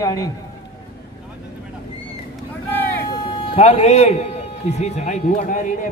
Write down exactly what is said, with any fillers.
खा रेड तीसरी चढ़ाई दो अड़ा रेड